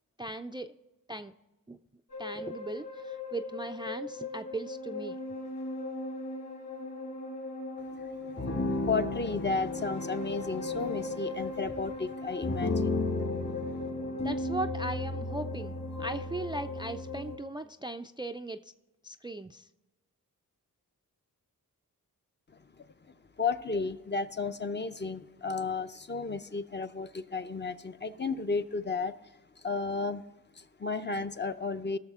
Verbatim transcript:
tangi- tang- tangible with my hands appeals to me. Pottery, that sounds amazing, so messy and therapeutic, I imagine. That's what I am hoping. I feel like I spend too much time staring at s- screens. Pottery, that sounds amazing, uh, so messy, therapeutic, I imagine. I can relate to that. Uh, my hands are always